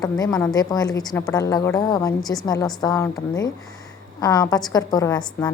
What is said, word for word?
ఉంటుంది. మనం దీపం వెలిగించినప్పుడల్లా కూడా మంచి స్మెల్ వస్తూ ఉంటుంది. పచ్చికర్పూరం వేస్తున్నాను.